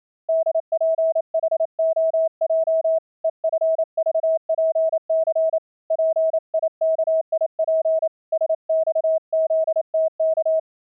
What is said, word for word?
(no speech)